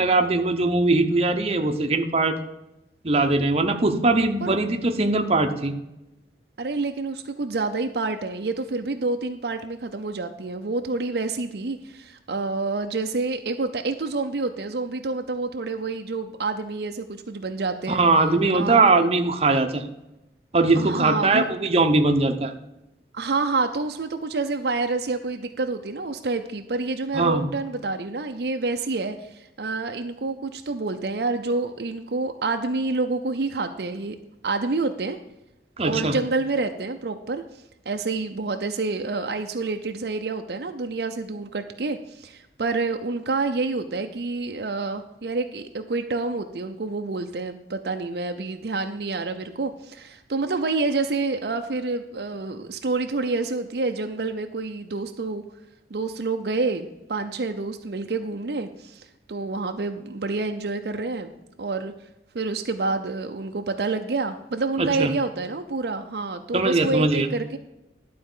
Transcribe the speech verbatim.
अगर आप देख लो जो मूवी हिट हुई जा रही है वो सेकंड पार्ट ला दे रहे हैं, वरना पुष्पा भी पर बनी थी तो सिंगल पार्ट थी। अरे लेकिन उसके कुछ ज्यादा ही पार्ट हैं, ये तो फिर भी दो तीन पार्ट में खत्म हो जाती है, वो थोड़ी वैसी थी। अ, जैसे एक होता है, एक तो जोम्बी होते हैं, जोम्बी तो मतलब वो थोड़े वही जो आदमी ऐसे कुछ कुछ बन जाते हाँ, हैं। आदमी होता है, आदमी को खा जाता है, और जिसको हाँ खाता है वो भी जॉम्बी बन जाता है। हाँ हाँ, तो उसमें तो कुछ ऐसे वायरस या कोई दिक्कत होती है ना उस टाइप की, पर ये जो मैं रोंग हाँ, टर्न बता रही हूँ ना, ये वैसी है। अ, इनको कुछ तो बोलते हैं यार, जो इनको आदमी लोगों को ही खाते हैं, ये आदमी होते हैं और अच्छा। जंगल में रहते हैं प्रॉपर, ऐसे ही बहुत ऐसे आइसोलेटेड सा एरिया होता है ना, दुनिया से दूर कट के। पर उनका यही होता है कि अ, यार एक कोई टर्म होती है उनको, वो बोलते हैं, पता नहीं, मैं अभी ध्यान नहीं आ रहा मेरे को। तो मतलब वही है, जैसे अ, फिर स्टोरी थोड़ी ऐसे होती है, जंगल में कोई दोस्तों दोस्त लोग गए, पांच छह दोस्त मिलके घूमने, तो वहाँ पे बढ़िया एंजॉय कर रहे हैं, और फिर उसके बाद अ, उनको पता लग गया, मतलब उनका अच्छा, एरिया होता है ना वो पूरा, हाँ, तो समझ बस गया वो समझ एक एक गया। करके